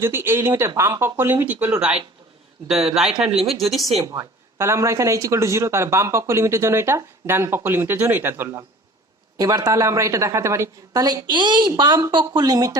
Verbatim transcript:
যদি এই লিমিটের বাম পক্ষ limit equal to right right hand limit যদি সেম হয়, তাহলে আমরা এখানে এইচ ইকুয়াল টু জিরো, তাহলে বাম পক্ষ লিমিটের জন্য এটা, ডান পক্ষ লিমিটের জন্য এটা ধরলাম। এবার তাহলে আমরা এটা দেখাতে পারি, তাহলে এই বাম পক্ষ লিমিটটা